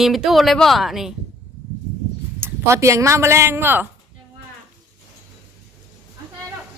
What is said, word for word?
มีไปตู้เลยบ่นี่พอเตียงมาแมลงบ่